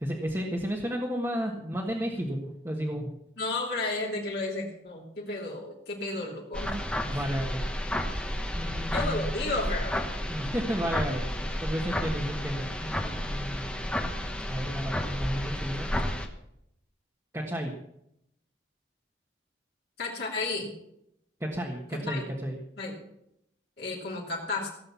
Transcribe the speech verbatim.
Ese, ese, ese me suena como más, más de México, así como, No, pero hay gente que lo dice como, ¿qué pedo? ¿Qué pedo, loco? vale, vale. Yo no lo digo, pero. Vale, vale. Porque se entiende, se entiende. A ver, una palabra que no utiliza. ¿Cachai? Cacha ahí. ¿Cachai? ¿Cachai? ¿Cachai? Ahí. Eh, como captaste.